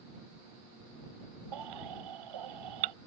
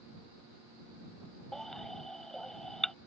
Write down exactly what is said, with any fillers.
(no speech)